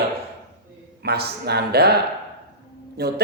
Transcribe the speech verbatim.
Mas Nanda nyuting